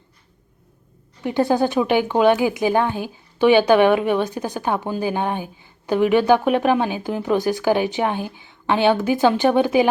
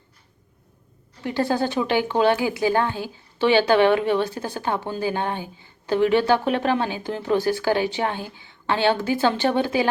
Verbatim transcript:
पिठाचा असा छोटा एक गोळा घेतलेला आहे, तो या तव्यावर व्यवस्थित असं थापून देणार आहे। तर व्हिडिओत दाखवल्याप्रमाणे तुम्ही प्रोसेस करायची आहे आणि अगदी चमच्याभर तेला